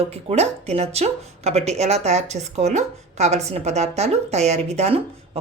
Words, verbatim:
లోకి కూడా తినచ్చు. కాబట్టి ఎలా తయారు చేసుకోవాలో కావలసిన పదార్థాలు, తయారీ విధానం